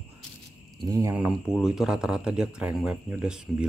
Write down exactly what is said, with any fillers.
Ini yang enam puluh itu rata-rata dia crank webnya udah sembilan